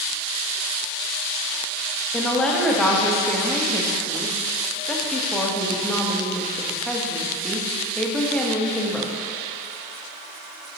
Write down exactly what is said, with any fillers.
In a letter about his family history, just before he was nominated for the presidency, Abraham Lincoln wrote,